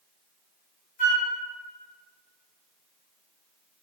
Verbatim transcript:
(no speech)